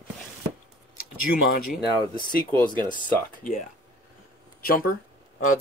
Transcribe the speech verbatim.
Jumanji. Now, the sequel is going to suck. Yeah. Jumper. Uh,